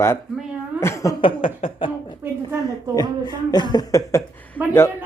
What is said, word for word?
ปัดไม่เอาต้องพูดเอาเป็นสั้นแต่โตเอาเลยสร้างมาบัดนี้